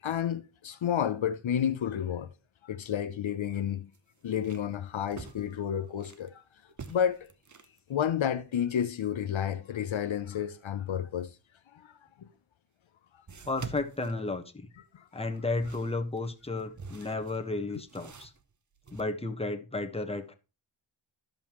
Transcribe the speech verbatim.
and small but meaningful rewards. It's like living in living on a high-speed roller coaster, but one that teaches you reli- resilience and purpose. Perfect analogy. And that roller coaster never really stops, but you get better at